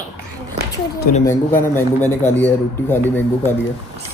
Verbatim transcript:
तूने मैंगो खाना, मैंगो मैंने खा लिया, रोटी खा ली, मैंगो खा लिया।